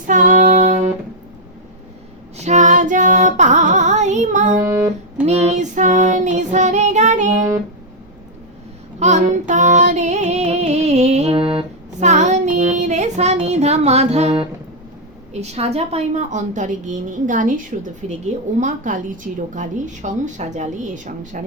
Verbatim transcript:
সাজা পাই মা নিসা নিসা রে গারে অন্তরে সানি রে সানি ধা মাধা। এই সাজা পাইমা অন্তরে গেয়ে নি গানের শ্রুত ফিরে গিয়ে ওমা কালী চিরকালী সং সাজালি এ সংসারে